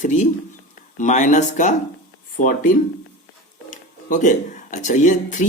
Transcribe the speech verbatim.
Three minus का fourteen. Okay, अच्छा ये थ्री